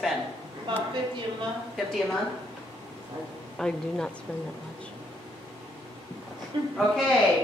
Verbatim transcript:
Spend? About fifty a month. fifty a month? I do not spend that much. Okay.